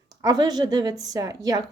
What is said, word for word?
А ви вже дивіться, як